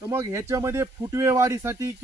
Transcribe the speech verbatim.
तर मग ह्याच्यामध्ये फुटवे वाढीसाठी